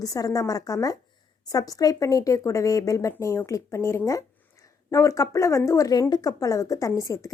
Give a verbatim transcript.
புதுசாக இருந்தால் மறக்காமல் சப்ஸ்கிரைப் பண்ணிவிட்டு கூடவே பெல் பட்டனையும் கிளிக் பண்ணிடுங்க. நான் ஒரு கப்பில் வந்து ஒரு ரெண்டு கப் அளவுக்கு தண்ணி சேர்த்துக்கிறேன்.